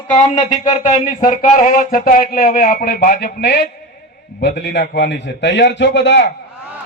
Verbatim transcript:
કામ નથી કરતા એમની સરકાર હોવા છતાં એટલે હવે આપણે ભાજપને બદલી નાખવાની છે. તૈયાર છો બધા?